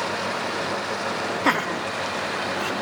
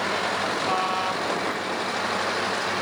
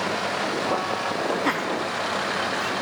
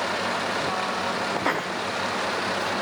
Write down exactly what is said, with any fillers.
(no speech)